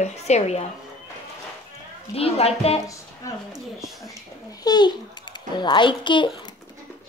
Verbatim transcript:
Syria. Do you like that? Yes. He like it.